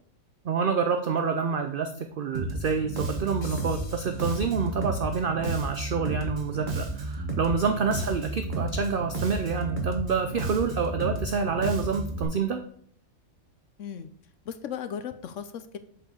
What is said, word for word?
هو أنا جرّبت مرّة أجمّع البلاستيك والأزايز وأبدّلهم بنقاط، بس التنظيم والمتابعة صعبين عليّا مع الشغل يعني والمذاكرة. لو النظام كان أسهل أكيد كنت هاتشجّع وأستمر يعني. طب في حلول أو أدوات تسهّل عليّا نظام التنظيم ده؟ إمم. بُص بقى جرّب تخصّص كده